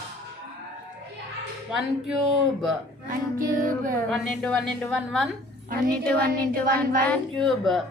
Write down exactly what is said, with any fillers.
one cube. one cube. one into one into one one. one into one into one one. cube.